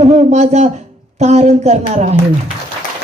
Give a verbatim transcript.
हो माझा तारण करणार आहे.